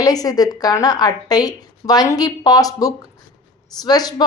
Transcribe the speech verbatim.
வேலை செய்ததற்கான அட்டை, வங்கி பாஸ்புக், ஸ்வச்